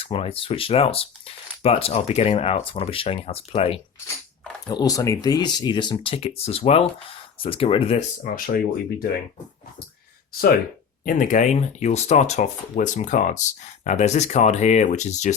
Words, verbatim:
when I switched it out, but I'll be getting that out when I'll be showing you how to play. You'll also need these, either some tickets as well. So let's get rid of this and I'll show you what you'll be doing. So in the game, you'll start off with some cards. Now there's this card here, which is just